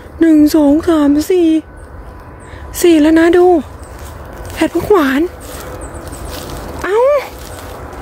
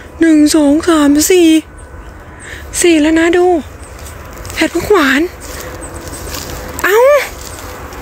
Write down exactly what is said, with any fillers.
หนึ่งสองสามสี่สี่แล้วนะดูเห็ดผักหวานเอ้า